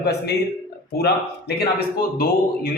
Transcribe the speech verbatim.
कश्मीर पूरा, लेकिन अब इसको दो यूनिट